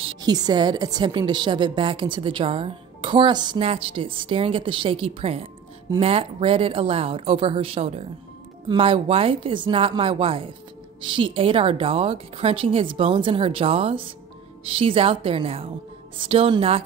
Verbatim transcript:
he said, attempting to shove it back into the jar. Cora snatched it, staring at the shaky print. Matt read it aloud over her shoulder. My wife is not my wife. She ate our dog, crunching his bones in her jaws. She's out there now, still knocking